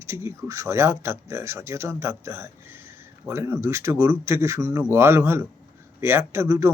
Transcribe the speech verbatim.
থেকে খুব সজাগ থাকতে হয়, সচেতন থাকতে হয়। বলে না দুষ্ট গরুর থেকে শূন্য গোয়াল ভালো। এই একটা দুটো